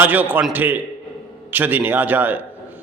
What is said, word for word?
আজও কণ্ঠে যদি নেওয়া যায়